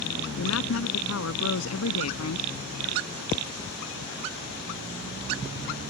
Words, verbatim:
Your mathematical power grows every day, friend.